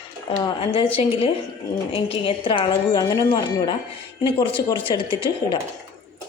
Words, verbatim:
എന്താ വെച്ചെങ്കിൽ എനിക്ക് എത്ര അളവ് അങ്ങനെയൊന്നും അറിഞ്ഞുകൂടാ. ഇങ്ങനെ കുറച്ച് കുറച്ചെടുത്തിട്ട് ഇടാം.